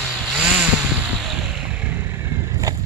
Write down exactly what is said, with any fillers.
(no speech)